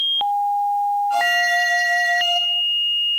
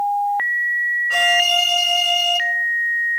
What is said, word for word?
(no speech)